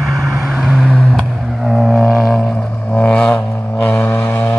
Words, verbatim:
(no speech)